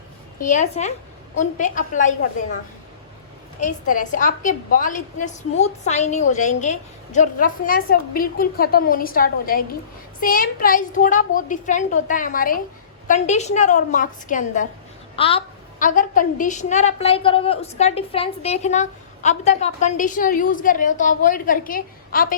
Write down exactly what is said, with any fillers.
Hairs हैं उन पे अप्लाई कर देना इस तरह से। आपके बाल इतने स्मूथ शाइनी हो जाएंगे, जो रफनेस है बिल्कुल ख़त्म होनी स्टार्ट हो जाएगी। सेम प्राइस, थोड़ा बहुत डिफरेंट होता है हमारे कंडीशनर और मास्क के अंदर। आप अगर कंडीशनर अप्लाई करोगे उसका डिफरेंस देखना। अब तक आप कंडीशनर यूज़ कर रहे हो तो अवॉइड करके आप